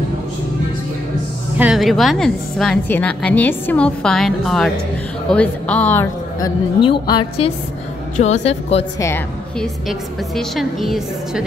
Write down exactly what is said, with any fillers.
Hello everyone, and this is Valentina Anisimov Fine Art with our uh, new artist Joseph Gautier. His exposition is today.